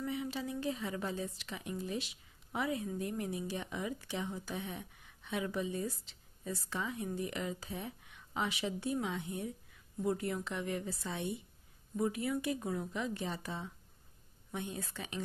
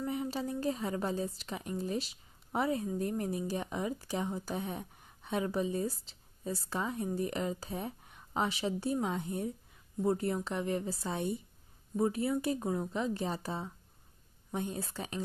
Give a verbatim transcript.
में हम जानेंगे हर्बलिस्ट का इंग्लिश और हिंदी मीनिंग या अर्थ क्या होता है। हर्बलिस्ट, इसका हिंदी अर्थ है औषधि माहिर, बूटियों का व्यवसायी, बूटियों के गुणों का ज्ञाता। वहीं इसका